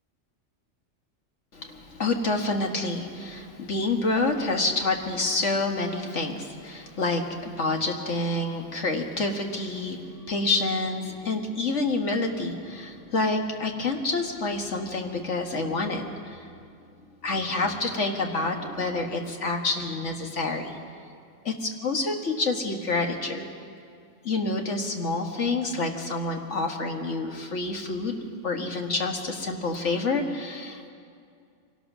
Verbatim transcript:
Oh, definitely. Being broke has taught me so many things, like budgeting, creativity, patience, and even humility. Like, I can't just buy something because I want it. I have to think about whether it's actually necessary. It also teaches you gratitude. You notice small things like someone offering you free food or even just a simple favor.